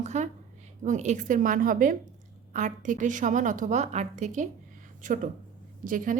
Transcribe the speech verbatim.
সংখ্যা এবং এক্সের মান হবে আট থেকে সমান অথবা আট থেকে ছোট, যেখানে